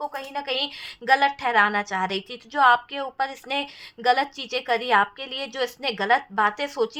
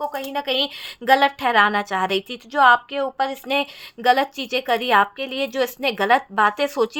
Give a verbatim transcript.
को कहीं ना कहीं गलत ठहराना चाह रही थी। तो जो आपके ऊपर इसने गलत चीज़ें करी, आपके लिए जो इसने गलत बातें सोची,